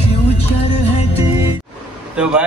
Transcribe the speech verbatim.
तो भाई